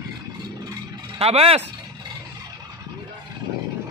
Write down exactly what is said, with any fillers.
Habis.